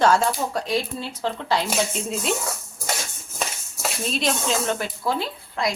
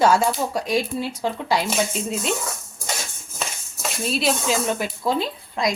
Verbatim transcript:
దాదాపు ఒక eight minutes వరకు టైం పట్టింది. ఇది మీడియం ఫ్లేమ్లో పెట్టుకొని ఫ్రై